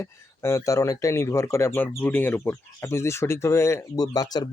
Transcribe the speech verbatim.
তার অনেকটাই নির্ভর করে আপনার ব্রুডিংয়ের উপর। আপনি যদি সঠিকভাবে বাচ্চার